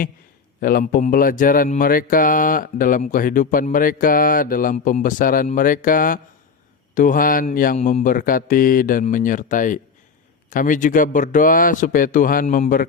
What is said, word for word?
dalam pembelajaran mereka, dalam kehidupan mereka, dalam pembesaran mereka. Tuhan yang memberkati dan menyertai. Kami juga berdoa supaya Tuhan memberkati